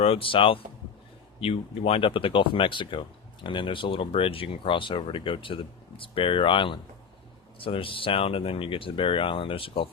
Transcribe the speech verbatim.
road south, you, you wind up at the Gulf of Mexico, and then there's a little bridge you can cross over to go to the it's Barrier Island. So there's a sound, and then you get to the Barrier Island, there's the Gulf